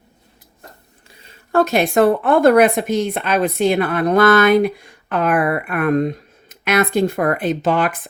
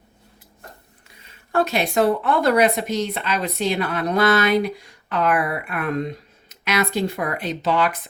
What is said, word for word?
Okay, so all the recipes I was seeing online are um, asking for a box